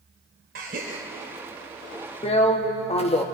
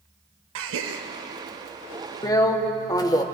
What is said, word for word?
Meryl Condor.